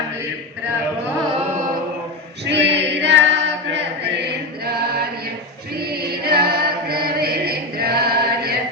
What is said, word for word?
प्रभो श्रीराघवेन्द्राय श्रीराघवेन्द्राय